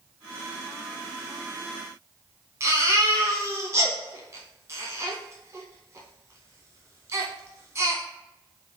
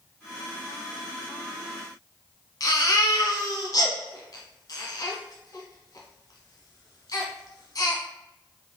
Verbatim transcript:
(no speech)